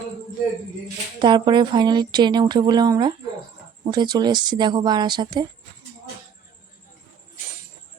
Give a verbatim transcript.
তারপরে ফাইনালি ট্রেনে উঠে বললাম, আমরা উঠে চলে এসেছি দেখো বারাসাতে।